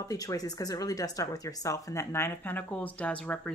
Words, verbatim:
healthy choices, because it really does start with yourself, and that Nine of Pentacles does represent